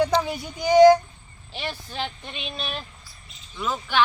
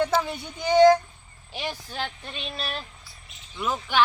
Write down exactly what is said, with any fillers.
તમે વેચી હતી એ સકરીને લોકા